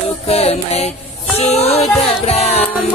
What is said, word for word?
सुखमय शुद्ध ब्रह्म